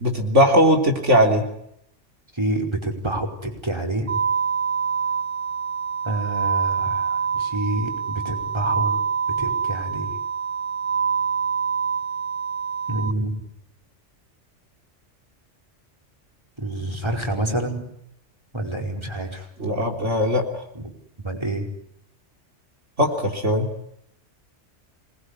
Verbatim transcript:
بتذبحه وتبكي عليه. شيء بتذبحه وبتبكي عليه. آه شيء بتذبحه بتبكي عليه. مم. الفرخة مثلا، ولا ايه؟ مش عارف. لا آه لا. امال ايه؟ فكر شوي.